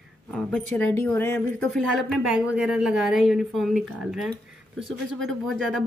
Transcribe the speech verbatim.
और बच्चे रेडी हो रहे हैं अभी तो फिलहाल अपने बैग वगैरह लगा रहे हैं, यूनिफॉर्म निकाल रहे हैं। तो सुबह सुबह तो बहुत ज़्यादा